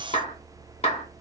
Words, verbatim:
(no speech)